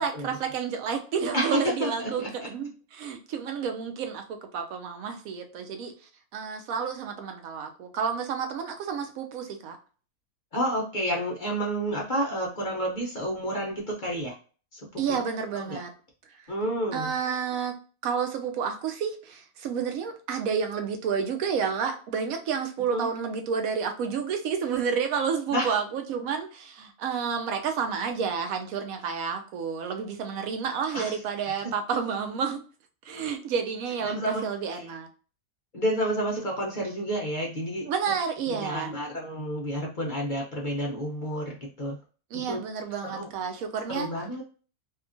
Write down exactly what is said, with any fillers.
Refleks yang jelek tidak boleh dilakukan. Cuman nggak mungkin aku ke papa mama sih itu. Jadi, eee, selalu sama teman kalau aku. Kalau nggak sama teman, aku sama sepupu sih, Kak. Oh, oke, yang emang apa, eee, kurang lebih seumuran gitu kali ya? Sepupu Iya, bener atau enggak? banget. Mmm. Eee, kalau sepupu aku sih sebenarnya ada yang lebih tua juga ya, Kak. Banyak yang sepuluh Mhm. tahun lebih tua dari aku juga sih sebenarnya kalau sepupu Ah, aku. Cuman, eee, mereka sama aja hancurnya kayak aku. Lebih bisa menerima lah daripada papa mama. Jadinya ya dan sama masih lebih enak. dan sama-sama suka konser juga ya, jadi tetap Bener, jalan iya. bareng biarpun ada perbedaan umur gitu. Iya, Mhm, bener banget, seru Kak. seru Syukurnya banget.